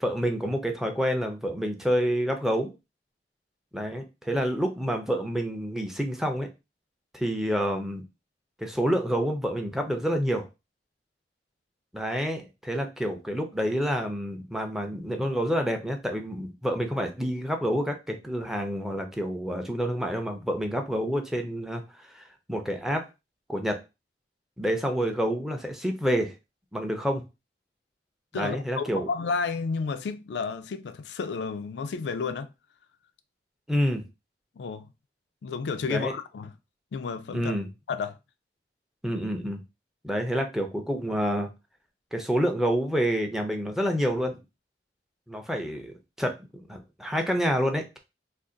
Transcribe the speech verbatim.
vợ mình có một cái thói quen là vợ mình chơi gắp gấu. Đấy, thế là lúc mà vợ mình nghỉ sinh xong ấy thì ờm, cái số lượng gấu mà vợ mình gắp được rất là nhiều. Đấy, thế là kiểu cái lúc đấy là mà mà những con gấu rất là đẹp nhé, tại vì vợ mình không phải đi gắp gấu ở các cái cửa hàng hoặc là kiểu ờ, trung tâm thương mại đâu, mà vợ mình gắp gấu ở trên ờ, một cái app của Nhật. Đấy, xong rồi gấu là sẽ ship về bằng được không. Tức là nó Đấy, thế là gấu kiểu online nhưng mà ship là ship là thật sự là nó ship về luôn á. ừ Ồ, giống kiểu chơi game đấy. online mà. Nhưng mà vẫn thật ừ thật à? ừ ừ ừ Đấy, thế là kiểu cuối cùng ờ, cái số lượng gấu về nhà mình nó rất là nhiều luôn, nó phải chật hai căn nhà luôn đấy.